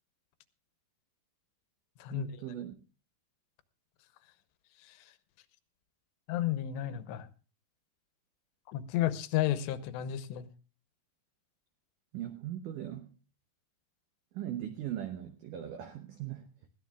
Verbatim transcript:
なんでいない。なんでいないのか。こっちが聞きたいですよって感じですね。いや、本当だよ。なんでできないのっていうか、だから、